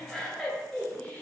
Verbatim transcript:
(no speech)